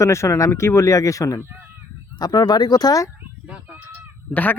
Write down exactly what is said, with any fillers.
পরিবর্তনে শোনেন, আমি কি বলি আগে শোনেন। আপনার বাড়ি কোথায়? ঢাকা। ঢাকা